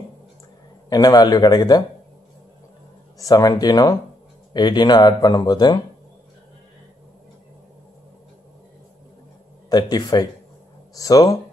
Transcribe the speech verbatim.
என்ன வேல்யூ கிடைக்குது? செவன்டீனும் எயிட்டீனும் ஆட் பண்ணும்போது தேர்ட்டி ஃபைவ். ஸோ